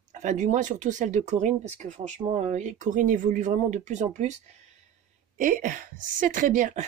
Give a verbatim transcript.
Enfin, du moins, surtout celle de Corinne, parce que franchement, euh, Corinne évolue vraiment de plus en plus. Et c'est très bien.